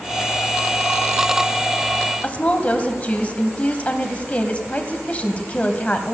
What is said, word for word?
A small dose of juice infused under the skin is quite sufficient to kill a cat